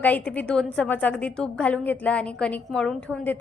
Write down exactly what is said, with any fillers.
बघा इथे मी दोन चमच अगदी तूप घालून घेतलं आणि कणिक मळून ठेवून देते.